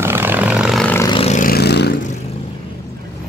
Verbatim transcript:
(no speech)